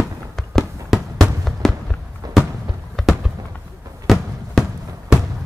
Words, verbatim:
(no speech)